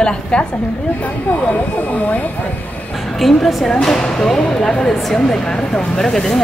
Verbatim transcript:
Las casas en un río tan caudaloso como este. Qué impresionante todo la colección de cartas, bomberos que tienen